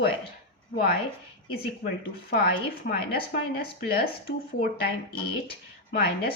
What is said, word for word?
square. Y is equal to five minus minus plus two four times eight minus